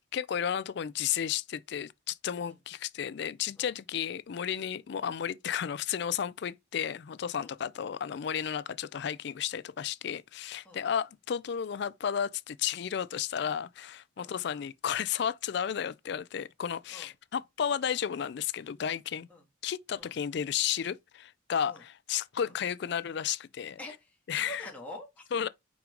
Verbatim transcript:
結構いろんなところに自生してて、とっても大きくて、で、ちっちゃい時、森に、もう、あ、森ってか、あの、普通にお散歩行って、お父さんとかと、あの、森の中ちょっとハイキングしたりとかして、で、あ、トトロの葉っぱだっつってちぎろうとしたら、お父さんに、これ触っちゃダメだよって言われて、この、うん葉っぱは大丈夫なんですけど、外見、うん切った時に出る汁が、うんすっごい痒くなるらしくて、え、そうなの？そう